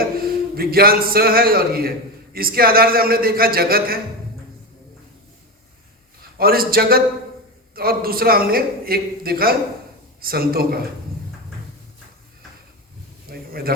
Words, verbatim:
विज्ञान स है और ये है। इसके आधार से हमने देखा जगत है, और इस जगत और दूसरा हमने एक देखा संतों का।